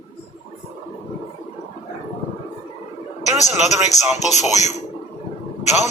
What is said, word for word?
There is another example for you. Round